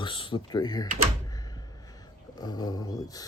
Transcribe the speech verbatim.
Slipped right here. Uh, let's